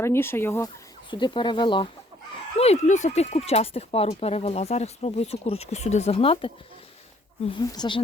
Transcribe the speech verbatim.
раніше його сюди перевела. Ну і плюс тих купчастих пару перевела. Зараз спробую цю курочку сюди загнати. Угу.